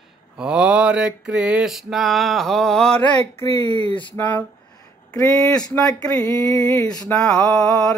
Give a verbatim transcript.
Hare Krishna, Hare Krishna, Krishna Krishna, Hare